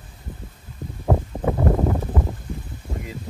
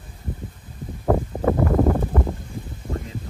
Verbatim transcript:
begitu.